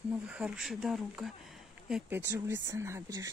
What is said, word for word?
Новая хорошая дорога. И опять же улица Набережная.